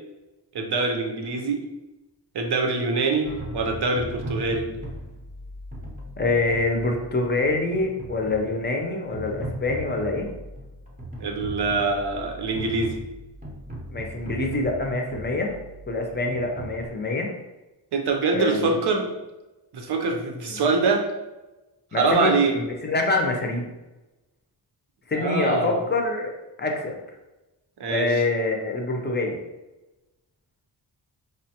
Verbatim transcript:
الدوري الإنجليزي، الدوري اليوناني، ولا الدوري البرتغالي؟ آه، البرتغالي ولا اليوناني ولا الاسباني ولا ايه؟ ال- الإنجليزي. ماشي، انجليزي لا مية في المية، والاسباني لا مية في المية. أنت بجد آه، بتفكر بتفكر في السؤال ده؟ حرام بحسب عليك. بس اللعبة على المشاريب، سيبني آه افكر اكسب. ماشي. آه، البرتغالي.